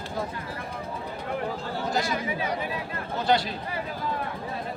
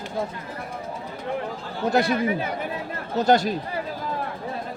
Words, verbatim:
পঁচাশি দিন পঁচাশি